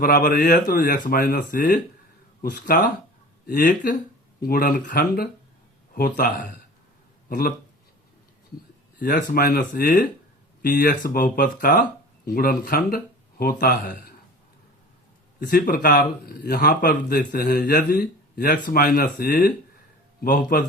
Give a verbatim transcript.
बराबर ए है तो एक्स माइनस ए उसका एक गुणनखंड होता है। मतलब x minus A P x बहुपद का गुणनखंड होता है। इसी प्रकार यहाँ पर देखते हैं, यदि एक्स माइनस ए बहुपद